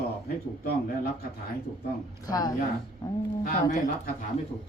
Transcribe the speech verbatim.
ตอบให้ถูกต้องและรับคาถาให้ถูกต้องขออนุญาตถ้าไม่รับคาถาไม่ถูก